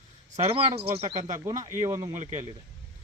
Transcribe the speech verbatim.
ಸರಿ ಮಾಡಿಕೊಳ್ತಕ್ಕಂಥ ಗುಣ ಈ ಒಂದು ಮೂಲಿಕೆಯಲ್ಲಿದೆ.